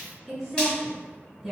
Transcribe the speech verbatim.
Exactly.